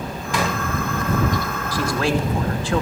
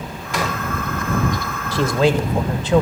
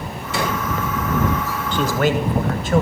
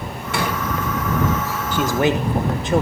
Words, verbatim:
She's waiting for her children.